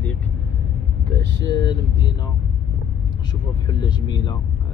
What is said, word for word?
ديك باش المدينه نشوفوها بحله جميله.